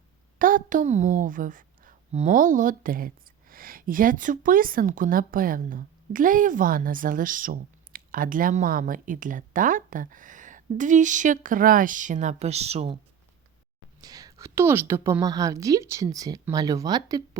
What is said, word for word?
Тато мовив: молодець. Я цю писанку, напевно, для Івана залишу, а для мами і для тата дві ще кращі напишу. Хто ж допомагав дівчинці малювати писанку?